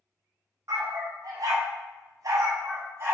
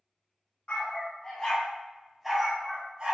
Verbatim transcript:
(no speech)